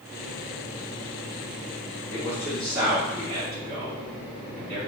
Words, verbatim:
It was to the south we had to go.